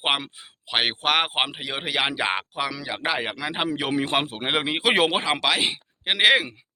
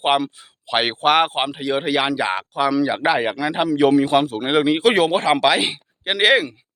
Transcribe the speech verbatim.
ความไขว่คว้าความทะเยอทะยานอยากความอยากได้อยากนั้นถ้าโยมมีความสุขในเรื่องนี้ก็โยมก็ทำไปแค่นั้นเอง